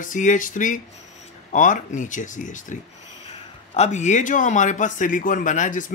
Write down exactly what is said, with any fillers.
C H three और नीचे C H three. अब ये जो हमारे पास सिलिकॉन बना है जिसमें